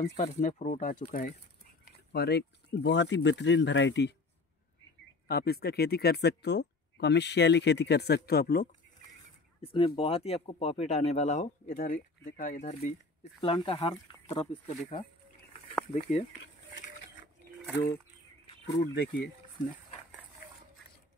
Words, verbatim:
पर इसमें फ्रूट आ चुका है और एक बहुत ही बेहतरीन वैरायटी। आप इसका खेती कर सकते हो, कमर्शियली खेती कर सकते हो आप लोग। इसमें बहुत ही आपको प्रॉफिट आने वाला हो। इधर देखा, इधर भी इस प्लांट का हर तरफ इसको देखा, देखिए जो फ्रूट देखिए इसमें।